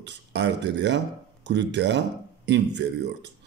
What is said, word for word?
arteria glutea inferiordur.